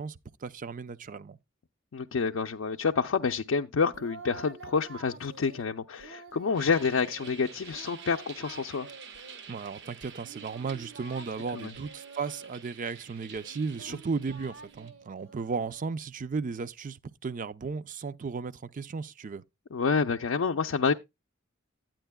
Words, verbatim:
pour t'affirmer naturellement. OK, d'accord, je vois. Mais tu vois, parfois, bah, j'ai quand même peur qu'une personne proche me fasse douter carrément. Comment on gère des réactions négatives sans perdre confiance en soi? Ouais, alors t'inquiète, hein, c'est normal justement d'avoir des Ouais. doutes face à des réactions négatives, surtout au début en fait, hein. Alors on peut voir ensemble si tu veux des astuces pour tenir bon sans tout remettre en question si tu veux. Ouais, bah, carrément, moi ça m'arrive